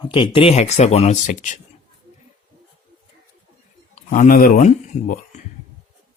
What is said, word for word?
Okay, three hexagonal structure. Another one ball.